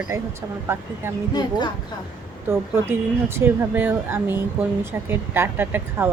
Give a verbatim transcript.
এটাই হচ্ছে আমার পাখিকে আমি দিব। তো প্রতিদিন হচ্ছে এভাবে আমি কলমি শাকের ডাঁটাটা খাওয়া